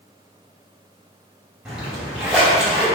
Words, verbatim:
(no speech)